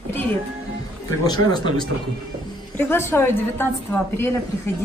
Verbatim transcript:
Привет. Приглашаю вас на выставку. Приглашаю девятнадцатого апреля, приходите.